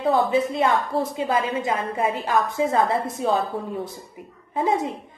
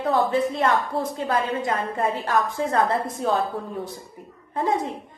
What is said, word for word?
तो ऑब्वियसली आपको उसके बारे में जानकारी आपसे ज्यादा किसी और को नहीं हो सकती, है ना जी।